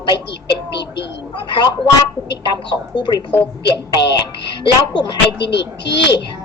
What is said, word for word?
ไปอีกเป็นปีๆเพราะว่าพฤติกรรมของผู้บริโภคเปลี่ยนแปลงแล้วกลุ่มไฮจีนิกที่